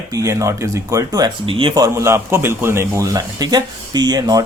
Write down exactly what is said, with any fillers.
P A not is equal to x B. ये formula आपको बिल्कुल नहीं भूलना है, ठीक है। P A not